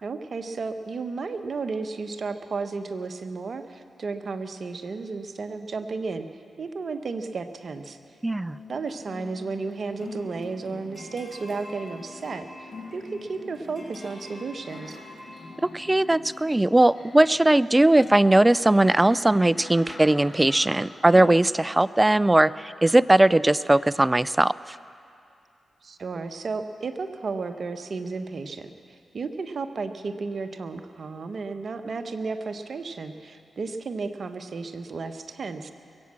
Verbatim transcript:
Okay, so you might notice you start pausing to listen more during conversations instead of jumping in, even when things get tense. Yeah. Another sign is when you handle delays or mistakes without getting upset. You can keep your focus on solutions. Okay, that's great. Well, what should I do if I notice someone else on my team getting impatient? Are there ways to help them, or is it better to just focus on myself? Sure. So if a coworker seems impatient, you can help by keeping your tone calm and not matching their frustration. This can make conversations less tense.